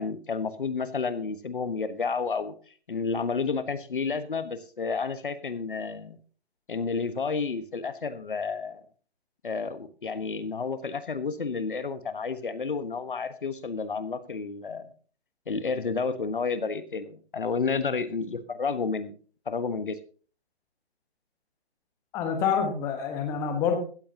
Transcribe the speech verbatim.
كان المفروض مثلا يسيبهم يرجعوا، او ان اللي عملوه ده ما كانش ليه لازمه. بس انا شايف ان ان ليفاي في الاخر يعني ان هو في الاخر وصل للي ايروين كان عايز يعمله، ان هو عارف يوصل للعملاق القرد دوت، وان هو يقدر يقتله، انا وانه يقدر يخرجه من يخرجه من جسمه. انا تعرف يعني انا برضه